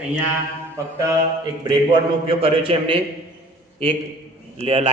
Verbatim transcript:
અહીંયા ફક્ત એક બ્રેડબોર્ડનો ઉપયોગ કર્યો છે એમને એક